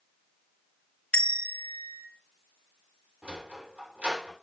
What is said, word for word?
(no speech)